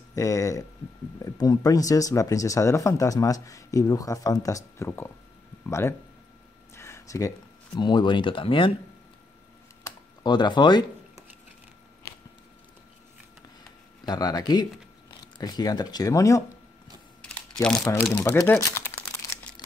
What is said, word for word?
eh, Pun Princess, la princesa de los fantasmas, y Bruja Fantastruco, ¿vale? Así que muy bonito también. Otra foil. La rara aquí. El gigante archidemonio. Y vamos con el último paquete.